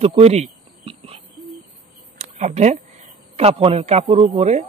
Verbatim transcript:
তো করি আপনি কাফনের কাপড়ের উপরে